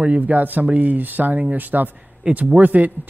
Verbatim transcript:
where you've got somebody signing your stuff, it's worth it